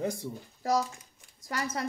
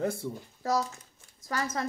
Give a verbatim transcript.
Hörst du? Doch. zweiundzwanzig